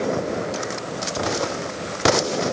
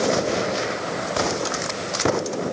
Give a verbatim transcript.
(no speech)